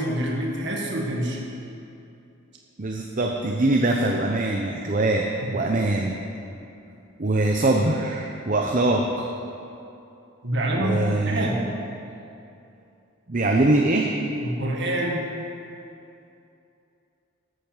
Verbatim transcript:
بيخليك تحس وتمشي. بالظبط، يديني دفى وامان واحتواء وامان وصبر واخلاق. وبيعلمك القرآن. بيعلمني الايه؟ القرآن.